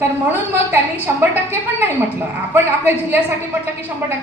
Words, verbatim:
तर म्हणून मग त्यांनी शंभर टक्के पण नाही म्हटलं. आपण आपल्या जिल्ह्यासाठी म्हटलं की शंभर टक्के